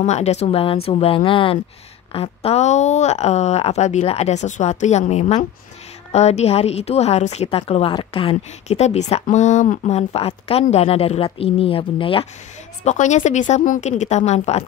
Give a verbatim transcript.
ada sumbangan-sumbangan, atau uh, apabila ada sesuatu yang memang uh, di hari itu harus kita keluarkan, kita bisa memanfaatkan dana darurat ini ya Bunda ya. Pokoknya sebisa mungkin kita manfaatkan